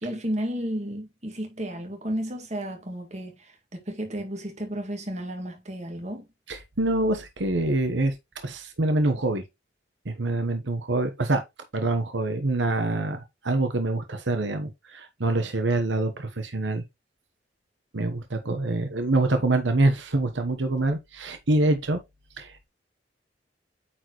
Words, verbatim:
Y al final hiciste algo con eso, o sea, como que después que te pusiste profesional armaste algo. No, o sea, es que es, es meramente un hobby. Es meramente un hobby. O sea, perdón, un hobby. Una, algo que me gusta hacer, digamos. No lo llevé al lado profesional. Me gusta, co- eh, me gusta comer también. Me gusta mucho comer. Y de hecho,